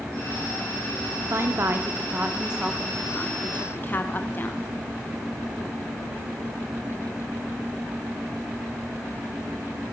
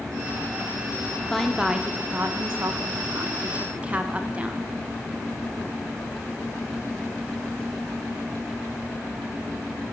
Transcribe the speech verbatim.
By and by he bethought himself of the plan, and took the cab up-down.